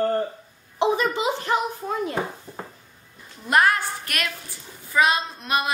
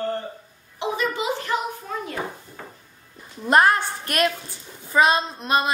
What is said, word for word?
Oh, they're both California. Last gift from Mama.